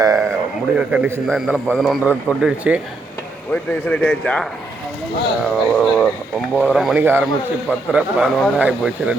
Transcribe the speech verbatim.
முடிகிற கண்டிஷன் தான். இருந்தாலும் பதினொன்றரை தொட்டுடுச்சு. ஒயிட் ரைஸ் ரெடி ஆகிடுச்சா? ஒம்பதரை மணிக்கு ஆரம்பித்து பத்தரை பதினொன்று ஆகி போச்சு.